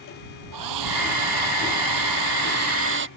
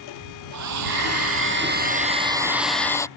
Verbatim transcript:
(no speech)